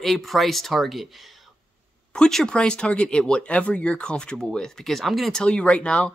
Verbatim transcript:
a price target. Put your price target at whatever you're comfortable with, because I'm going to tell you right now,